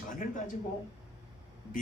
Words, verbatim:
간을 가지고